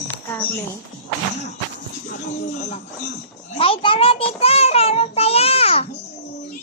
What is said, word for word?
kami. Bye, tara dito. Laro tayo.